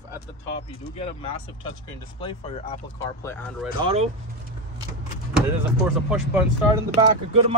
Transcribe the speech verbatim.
At the top, you do get a massive touchscreen display for your Apple CarPlay, Android Auto. It is, of course, a push button start in the back, a good amount